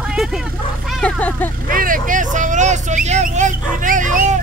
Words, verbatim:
¡Mire qué sabroso! ¡Llevo el guineo!